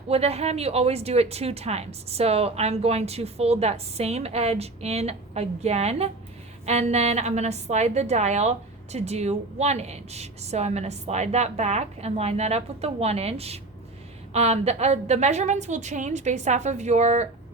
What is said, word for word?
With a hem, you always do it two times. So I'm going to fold that same edge in again, and then I'm going to slide the dial to do one inch. So I'm going to slide that back and line that up with the one inch. Um, the, uh, the measurements will change based off of your